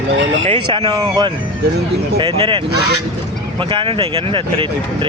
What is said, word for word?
Eh, sa anong kon? Ganun din po. Pwede rin. Magkano tayo? Ganun na? three